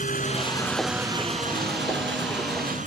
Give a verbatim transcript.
(no speech)